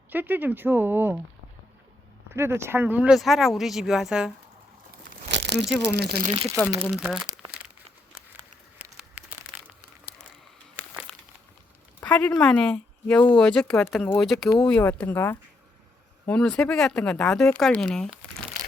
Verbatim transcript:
쭈쭈 좀 줘. 그래도 잘 눌러 살아. 우리 집에 와서 눈치 보면서 눈칫밥 먹으면서. 팔 일 만에 여우 어저께 왔던가 어저께 오후에 왔던가 오늘 새벽에 왔던가 나도 헷갈리네.